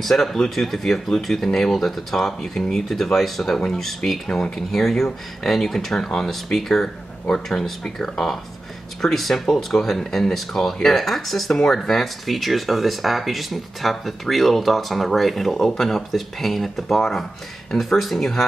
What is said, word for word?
Set up Bluetooth. If you have Bluetooth enabled at the top, you can mute the device so that when you speak no one can hear you, and you can turn on the speaker or turn the speaker off. It's pretty simple. Let's go ahead and end this call here. And to access the more advanced features of this app, you just need to tap the three little dots on the right and it'll open up this pane at the bottom. And the first thing you have